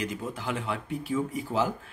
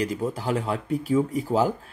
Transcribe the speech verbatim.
দিব তাহলে হয় p কিউব ইকুয়াল